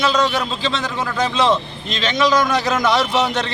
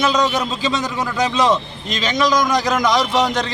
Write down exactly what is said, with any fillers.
వెంగళరావు గారు ముఖ్యమంత్రిగా ఉన్న టైంలో ఈ వెంగళరావు నగరం ఆవిర్భావం జరిగింది.